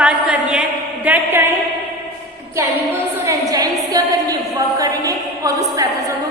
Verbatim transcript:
बात करिए that time chemicals और एंजाइम्स क्या करेंगे, वर्क करेंगे और उस पैथोजन